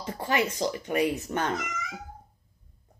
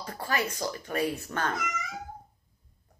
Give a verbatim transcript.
Be quiet, Sooty, please, man.